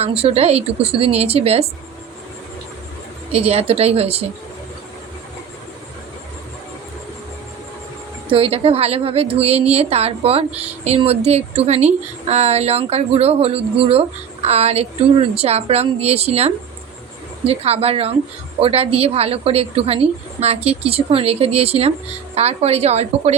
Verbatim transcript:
মাংসটা এইটুকু শুধু নিয়েছি, ব্যাস এই যে এতটাই হয়েছে। তো এটাকে ভালোভাবে ধুয়ে নিয়ে তারপর এর মধ্যে একটুখানি লঙ্কার গুঁড়ো, হলুদ গুঁড়ো আর একটু জাফরান দিয়েছিলাম, যে খাবার রং, ওটা দিয়ে ভালো করে একটুখানি মাখিয়ে কিছুক্ষণ রেখে দিয়েছিলাম। তারপরে যে অল্প করে